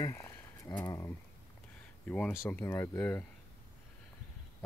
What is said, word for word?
Um, you wanted something right there.